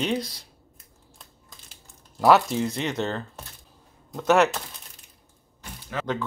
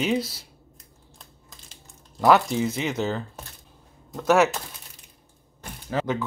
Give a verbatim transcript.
These? Not these either. What the heck? No, the